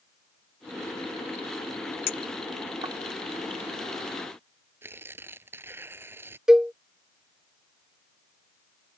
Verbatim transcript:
(no speech)